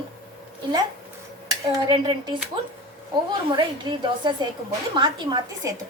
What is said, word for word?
இல்லை ரெண்டு ரெண்டு டீஸ்பூன் ஒவ்வொரு முறை இட்லி தோசை சேர்க்கும்போது மாற்றி மாற்றி சேர்த்துக்கணும்.